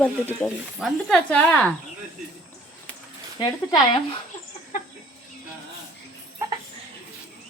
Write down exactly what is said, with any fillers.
வந்துட்டாச்சா? எடுத்துட்டாயம்.